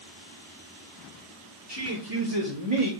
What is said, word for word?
She accuses me